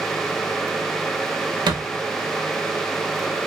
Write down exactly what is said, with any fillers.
(no speech)